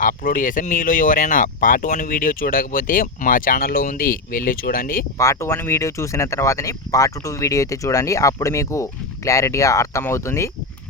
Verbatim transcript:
Upload చేశాను. మీలో ఎవరైనా పార్ట్ వన్ వీడియో చూడకపోతే మా ఛానల్లో ఉంది, వెళ్ళి చూడండి. పార్ట్ వన్ వీడియో చూసిన తర్వాతనే పార్ట్ టూ వీడియో అయితే చూడండి, అప్పుడు మీకు క్లారిటీగా అర్థమవుతుంది.